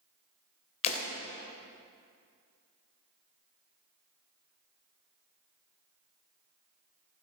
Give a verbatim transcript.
(no speech)